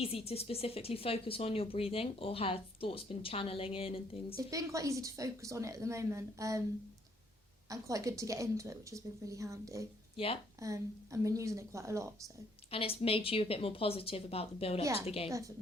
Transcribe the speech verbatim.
easy to specifically focus on your breathing, or have thoughts been channeling in and things? It's been quite easy to focus on it at the moment, um, and quite good to get into it, which has been really handy. Yeah. Um, I've been using it quite a lot, so. And it's made you a bit more positive about the build-up yeah, to the game. Yeah, definitely.